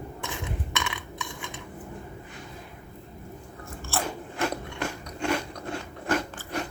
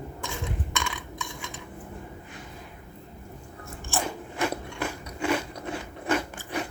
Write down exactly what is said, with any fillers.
(no speech)